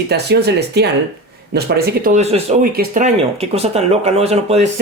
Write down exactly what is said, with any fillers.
visitación celestial, nos parece que todo eso es, uy, qué extraño, qué cosa tan loca, no, eso no puede ser.